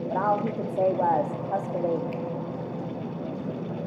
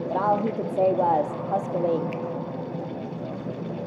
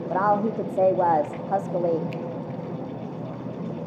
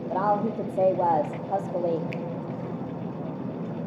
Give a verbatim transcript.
But all he could say was, huskily,